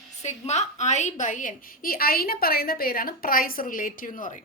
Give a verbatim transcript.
Sigma I by N. ഈ ഐനെ പറയുന്ന പേരാണ് പ്രൈസ് റിലേറ്റീവ് എന്ന് പറയും.